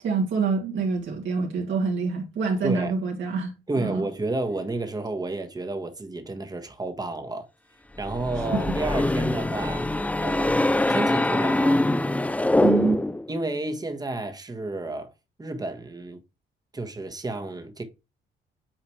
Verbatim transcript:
这样做到那个酒店，我觉得都很厉害，不管在哪个国家。对，对，我觉得我那个时候我也觉得我自己真的是超棒了。然后第二天的话，天气特别，因为现在是日本，就是像这